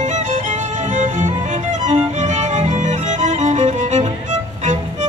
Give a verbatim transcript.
(no speech)